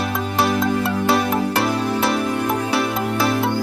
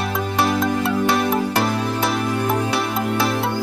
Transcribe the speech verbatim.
(no speech)